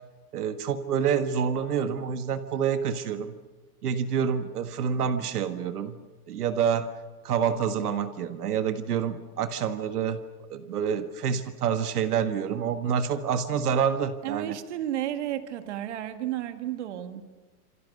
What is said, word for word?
Eee, çok böyle zorlanıyorum. O yüzden kolaya kaçıyorum. Ya gidiyorum, eee, fırından bir şey alıyorum ya da kahvaltı hazırlamak yerine ya da gidiyorum akşamları, eee, böyle fast food tarzı şeyler yiyorum ama bunlar çok aslında zararlı. Ama Yani işte nereye kadar? Her gün her gün de olmuyor.